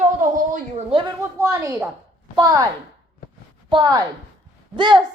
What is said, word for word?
know the whole, you were living with Juanita. Fine. Fine. This